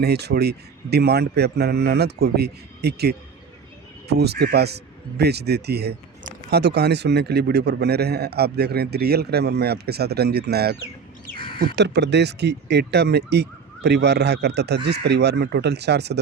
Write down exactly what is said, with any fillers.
नहीं छोड़ी, डिमांड पे अपना ननद को भी एक पुरुष के पास बेच देती है। हाँ, तो कहानी सुनने के लिए वीडियो पर बने रहें। आप देख रहे हैं द रियल क्राइम और मैं आपके साथ रंजित नायक। उत्तर प्रदेश की एटा में एक परिवार रहा करता था, जिस परिवार में टोटल चार सदस्य